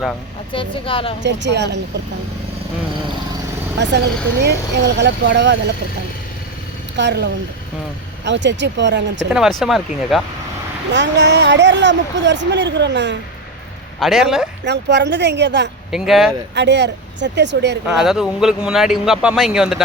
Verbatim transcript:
Church காலங்க கொடுத்தாங்க. பசங்களுக்கு துணி எங்களுக்கெல்லாம் புடவை அதெல்லாம் கொடுத்தாங்க. காரில் வந்து அவங்க சர்ச்சுக்கு போகிறாங்க. எத்தனை வருஷமாக இருக்கீங்கக்கா? நாங்கள் அடையாரில் முப்பது வருஷமாக இருக்கிறோண்ணா. அடையாரில் நாங்கள் பிறந்தது எங்கே தான்? எங்கே? அடையார் சத்திய சுடியார். அதாவது உங்களுக்கு முன்னாடி உங்கள் அப்பா அம்மா இங்கே வந்துட்டாங்க.